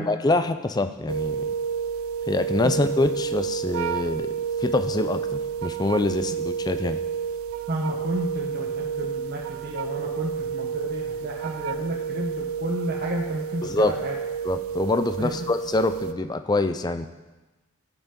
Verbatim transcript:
اكلها حتى صح يعني، هي اكنها ساندوتش بس في تفاصيل اكتر، مش ممل زي السندوتشات يعني. مهما كنت انت بتحب الماكل دي او مهما كنت في المنطقه دي هتلاقي حد يعمل لك كريب بكل حاجه انت ممكن تشوفها في بالظبط حياتك. بالظبط، وبرضه في نفس الوقت سعره بيبقى كويس يعني.